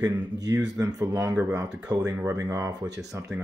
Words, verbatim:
can use them for longer without the coating rubbing off, which is something